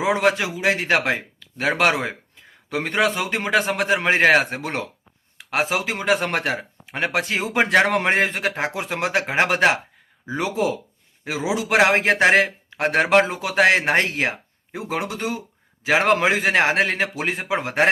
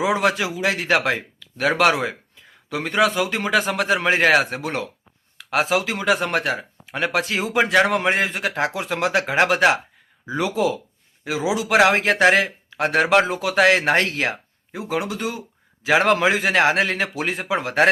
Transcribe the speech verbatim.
Road વચ્ચે ઉડાઈ દીધા ભાઈ દરબારોએ. તો મિત્રો સૌથી મોટા સમાચાર મળી રહ્યા છે. બોલો, આ સૌથી મોટા સમાચાર. અને પછી એવું પણ જાણવા મળી રહ્યું છે કે ઠાકોર સમાજના ઘણા બધા લોકો એ રોડ ઉપર આવી ગયા ત્યારે આ દરબાર લોકો હતા એ નાહી ગયા. એવું ઘણું બધું જાણવા મળ્યું છે અને આને લઈને પોલીસે પણ વધારે